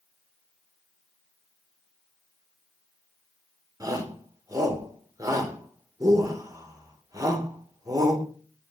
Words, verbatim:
(no speech)